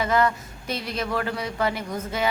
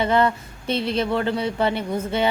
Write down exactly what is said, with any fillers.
TV के board में भी पानी घुस गया।